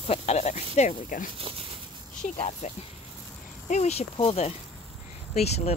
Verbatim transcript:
foot out of there. There we go. She got it. Maybe we should pull the leash a little